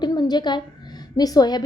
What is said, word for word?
म्हणजे काय? मी सोयाबीन